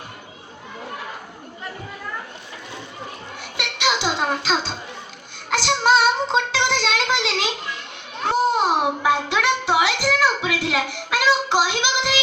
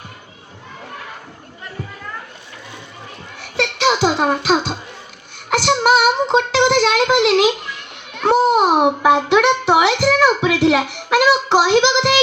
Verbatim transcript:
থাও থাও থাও থাও থাও আচ্ছা মা ମୁଁ ଗୋଟେ କଥା ଜାଣିପାରିଲିନି ମୋ ପାଦଟା ତଳେ ଥିଲା ନା ଉପରେ ଥିଲା ମାନେ ମୋ କହିବା କଥା